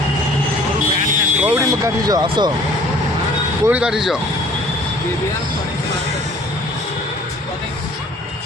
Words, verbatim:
कौड़ी में काटिज आस कौड़ी काटिज